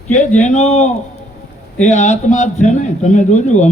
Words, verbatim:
કે જેનો એ આત્મા છે ને, તમે જોજો